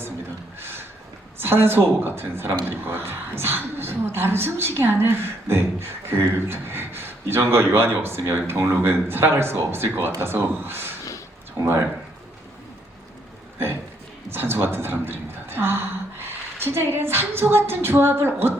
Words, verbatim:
같습니다. 산소 같은 사람들인 것 같아요. 산소, 나를 숨쉬게 하는? 네, 그 이전과 유한이 없으면 경록은 살아갈 수가 없을 것 같아서 정말 네, 산소 같은 사람들입니다. 네. 아, 진짜 이런 산소 같은 조합을 어떻게